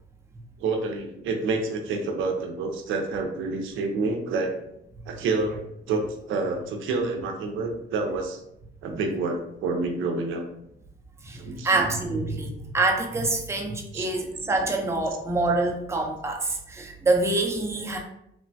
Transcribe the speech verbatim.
Totally. It makes me think about the books that have really shaped me, like A Kill to, uh, to Kill a Mockingbird. That was a big one for me growing up. Absolutely. Atticus Finch is such a no- moral compass. The way he